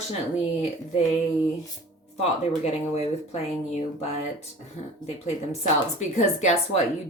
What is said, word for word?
Unfortunately, they thought they were getting away with playing you, but they played themselves, because guess what? You